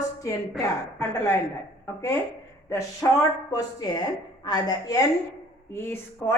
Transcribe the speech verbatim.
question tag, underline that, okay? The short question at the end is called